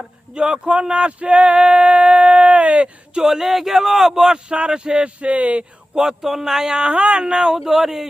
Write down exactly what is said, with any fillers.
যখন আসে চলে গেল বর্ষার শেষে কত নায়া নাও ধরে